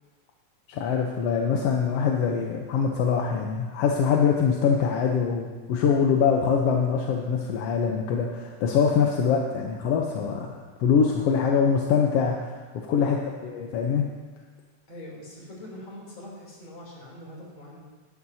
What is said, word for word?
مش عارف والله، يعني مثلا واحد زي محمد صلاح، يعني حاسس لحد دلوقتي مستمتع عادي و- وشغله بقى وخلاص بقى من اشهر الناس في العالم وكده. بس هو في نفس الوقت يعني خلاص هو فلوس وكل حاجه ومستمتع وفي كل حته، فاهمني؟ ايوه، بس الفكره ان محمد صلاح تحس ان هو عشان عنده هدف معين،